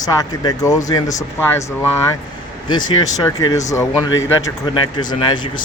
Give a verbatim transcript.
socket that goes in that supplies the line. This here circuit is uh, one of the electrical connectors, and as you can